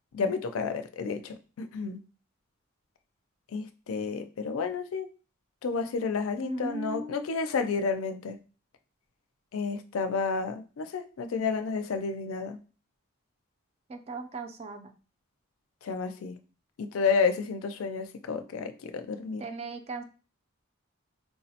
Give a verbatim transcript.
Ya me tocará verte, de hecho. Este, pero bueno, sí. Estuvo así relajadito. No, no quise salir realmente. Eh, estaba, no sé, no tenía ganas de salir ni nada. Estabas cansada. Chama así. Y todavía a veces siento sueño así como que, ay, quiero dormir. Tenéis